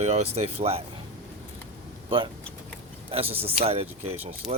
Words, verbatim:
You always stay flat. But that's just a side education. So let's